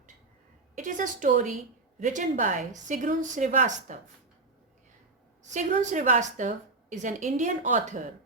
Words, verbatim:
It is a story written by Sigrun Srivastav. Sigrun Srivastav is an Indian author